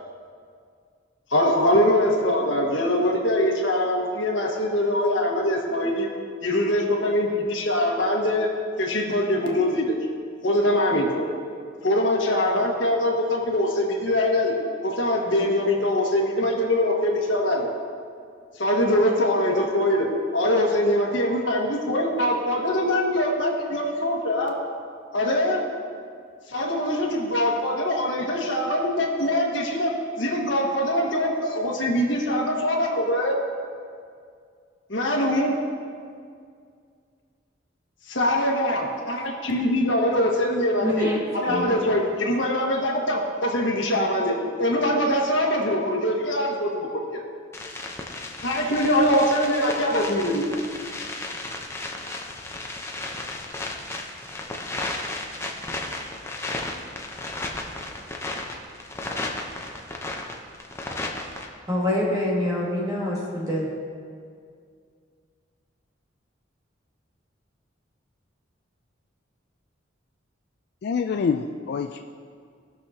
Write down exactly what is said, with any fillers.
خانم اسحاق جنابالی که اگه شهروندی مسیر داره آقای احمد اسماعیلی دیروز بهش گفتم این دیدی شهروند کشید تا یکمون زیرش، خودت هم همینطور. تو رو من شهروند کردم گفتم که حسینی رای نده، گفتم من بنیامین تا حسینی من که دو مافیا بیشتر ندارم. ساید درست آرایتا فایده. آره حسین نعمتی امروز فهمیدی فایل گادفادر من میاد من میاد صبح آره ساید خودشون تو گادفادر آرایتا شهروند بود من اومد کشیدم زیر گادفادر هم که اون حسین بیدی شهروند شما نخوبه معلوم سر ما تک میدید آقای حسین نعمتی همه دستایی دیروز من من بهت نگفتم حسین بیدی شهرونده امروز من با دست هم بازی بکنید یا دیگه عرض بازی بکنید تک میدید آقای حسین نعمتی هم بازی میکنید آقای بنیامین آسوده. نمیدونیم آقای